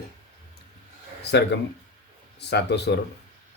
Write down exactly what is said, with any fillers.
सरगम सातों सुर